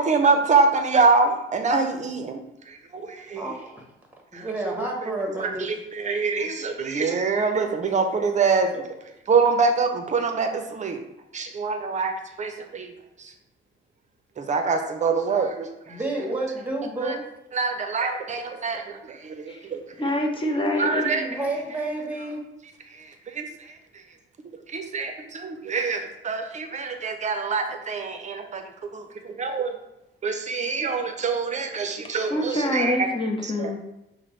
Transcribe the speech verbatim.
See him up talking to y'all, and now he eating. Oh. With that hot bird, yeah, listen, we gonna put his ass, pull him back up and put him back to sleep. She wonder why exquisitely. Cause I got to go to work. Big, what to do, bud? No, the light damn matter. Nighty, nighty. Hey, baby. He said it too. Yeah. So she really just got a lot to say in a fucking cahoot. But see, he only told that because she told us.